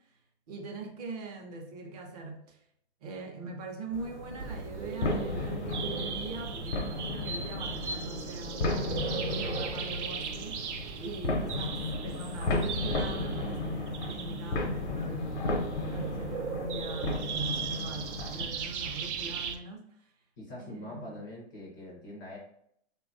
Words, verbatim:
y tenés que decidir qué hacer. Eh, me pareció muy buena la idea de ver qué librería, porque imagino que el día va a tener, no sé, un algo así, y quizás tenga una película, Quizás un mapa también que, que lo entienda él.